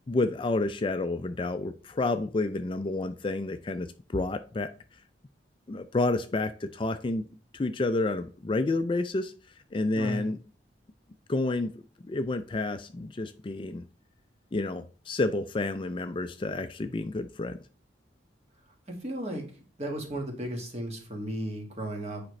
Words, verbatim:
without a shadow of a doubt, were probably the number one thing that kind of brought back, brought us back to talking to each other on a regular basis. And then mm. going, it went past just being, you know, civil family members to actually being good friends. I feel like that was one of the biggest things for me growing up